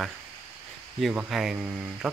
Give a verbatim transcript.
nhiều mặt hàng rất